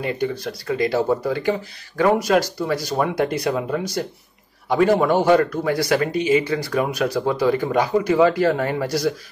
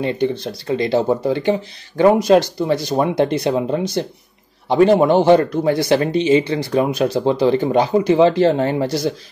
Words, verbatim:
statistical data பொறுத்த வரைக்கும் ground shots two matches one thirty-seven runs. Abhinav Manohar two matches seventy-eight runs ground shots பொறுத்த வரைக்கும். Rahul Tewatia nine matches